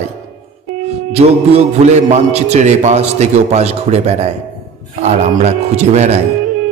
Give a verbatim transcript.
যোগ বিয়োগ ভুলে মানচিত্রের এপাশ থেকে ওপাশ ঘুরে বেড়ায়, আর আমরা খুঁজে বেড়াই